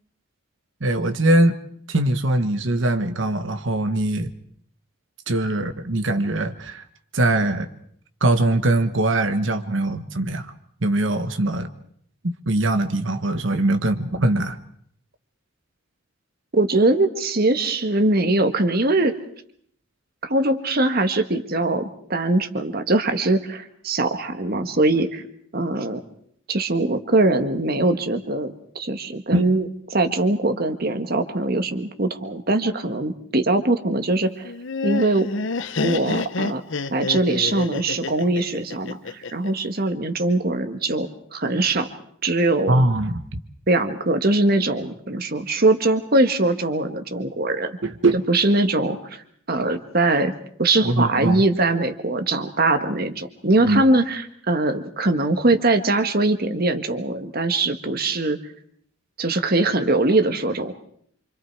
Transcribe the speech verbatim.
哎，我今天听你说你是在美高嘛，然后你就是你感觉在高中跟国外人交朋友怎么样？有没有什么不一样的地方，或者说有没有更困难？我觉得其实没有，可能因为高中生还是比较单纯吧，就还是小孩嘛，所以呃，就是我个人没有觉得就是跟在中国跟别人交朋友有什么不同，但是可能比较不同的就是因为我呃来这里上的是公立学校嘛，然后学校里面中国人就很少，只有哦，两个，就是那种怎么说，说中会说中文的中国人，就不是那种呃在不是我懂，华裔在美国长大的那种，因为他嗯，们呃可能会在家说一点点中文，但是不是就是可以很流利的说中文。